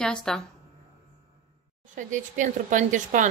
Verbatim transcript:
Asta. Deci pentru pandeșpan